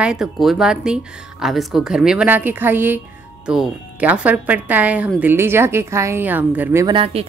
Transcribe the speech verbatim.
है तो कोई बात नहीं, आप इसको घर में बना के खाइए। तो क्या फ़र्क पड़ता है हम दिल्ली जाके खाएं या हम घर में बना के